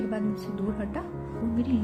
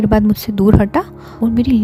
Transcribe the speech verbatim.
बाद मुझसे दूर हटा और मेरी